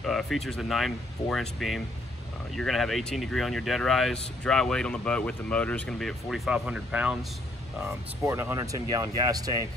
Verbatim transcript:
uh, features the nine four inch beam. Uh, you're going to have eighteen degree on your dead rise. Dry weight on the boat with the motor is going to be at forty-five hundred pounds. Um, sporting a one hundred ten gallon gas tank.